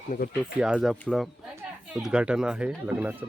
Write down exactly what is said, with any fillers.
करतो की आज आपलं उद्घाटन आहे लग्नाचं.